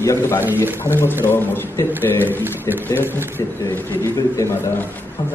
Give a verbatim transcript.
이야기도 많이 하는 것처럼 뭐 십 대 때, 이십 대 때, 삼십 대 때 이제 읽을 때마다 항상